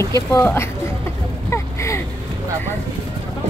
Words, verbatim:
Thank you po.